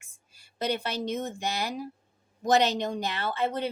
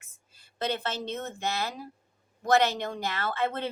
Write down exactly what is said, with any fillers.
But if I knew then what I know now, I would have